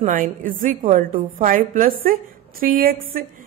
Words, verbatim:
nine is equal to five plus three x.